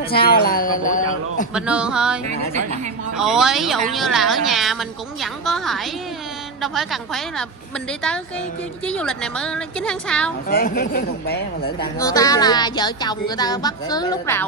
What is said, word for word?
Sao là, là, là... bình thường thôi. Ủa ví dụ như là ở nhà mình cũng vẫn có thể, đâu phải cần phải là mình đi tới cái chuyến du lịch này mới chín tháng sau. Người ta là vợ chồng, người ta bất cứ lúc nào